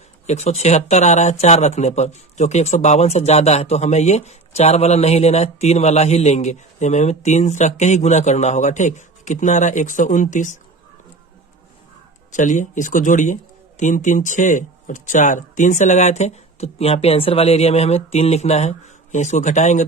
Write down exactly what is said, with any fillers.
एक सौ छिहत्तर आ रहा है चार रखने पर, जो कि एक सौ बावन से ज्यादा है, तो हमें ये चार वाला नहीं लेना है, तीन वाला ही लेंगे। तो हमें तीन रख के ही गुना करना होगा। ठीक, कितना आ रहा है एक सौ उनतीस। चलिए इसको जोड़िए, तीन तीन छह और चार, तीन से लगाए थे तो यहाँ पे आंसर वाले एरिया में हमें तीन लिखना है। इसको घटाएंगे